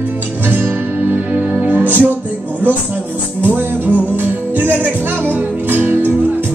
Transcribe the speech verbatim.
Yo tengo los años nuevos y le reclamo